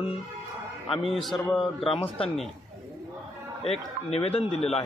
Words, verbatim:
आम्ही सर्व ग्रामस्थांनी एक निवेदन दिलेलं आहे।